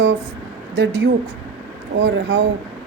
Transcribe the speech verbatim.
of the Duke, or how